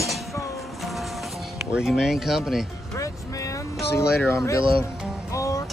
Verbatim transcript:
We're a humane company. See you later, Armadillo.